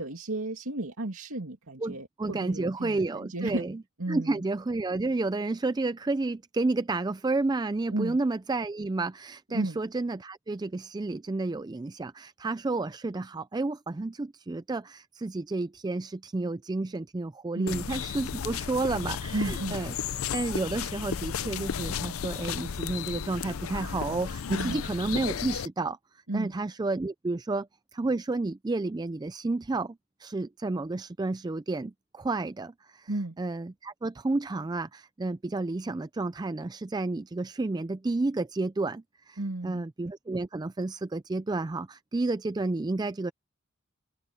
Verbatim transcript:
有一些心理暗示，你感我觉我感觉会不会有这样会有，的感觉？对，那感嗯。觉会有。就是有的人说这个科技给你个打个分儿嘛，你也不用嗯。那么在意嘛。但嗯。说真的，它对这个心理真的有影响。他说我睡得好，诶，我好像就觉得自己这一天是挺有精神、挺有活力。你嗯。看数据不说了嘛，嗯嗯。嗯。但是有的时候的确就是他说：“哎，你今天这个状态不太好哦。”你自己可能没有意识到，但是嗯。他说你比如说他会说你夜里面你的心跳是在某个时段是有点快的。嗯。呃，他说通常啊，呃，比较理想的状态呢，是在你这个睡眠的第一个阶段。嗯。呃，比如说睡眠可能分四个阶段哈，第一个阶段你应该这个